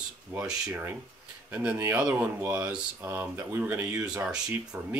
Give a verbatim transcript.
was shearing. And then the other one was um, that we were going to use our sheep for meat.